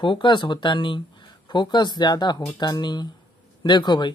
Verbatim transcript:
Focus होता नहीं, focus ज़्यादा होता नहीं। देखो भाई